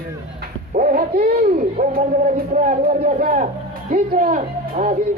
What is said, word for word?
Wah, hati, umpan kepada Citra luar biasa. Citra.